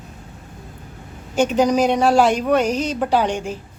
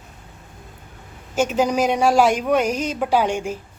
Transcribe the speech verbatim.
ਇੱਕ ਦਿਨ ਮੇਰੇ ਨਾਲ ਲਾਈਵ ਹੋਏ ਹੀ ਬਟਾਲੇ ਦੇ